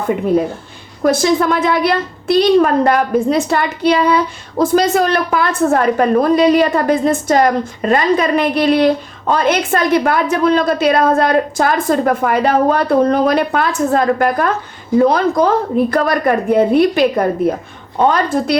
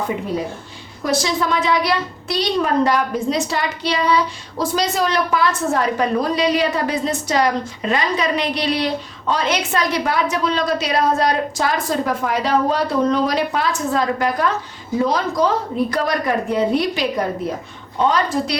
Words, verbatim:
Profit मिलेगा। Question समझ आ गया। तीन बंदा बिजनेस स्टार्ट किया है, उसमें से उन लोग पाँच हज़ार रुपये लोन ले लिया था बिजनेस रन करने के लिए, और एक साल के बाद जब उन लोगों का तेरह हज़ार चार सौ रुपये फ़ायदा हुआ तो उन लोगों ने पाँच हज़ार रुपये का लोन को रिकवर कर दिया, रीपे कर दिया, और जो